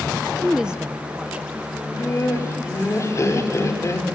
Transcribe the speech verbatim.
Who is that?